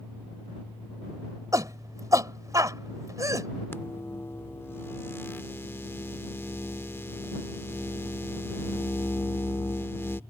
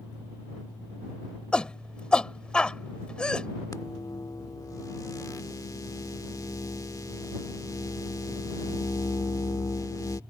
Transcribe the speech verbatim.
(no speech)